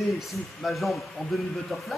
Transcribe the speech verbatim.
Si ma jambe en demi-butterfly,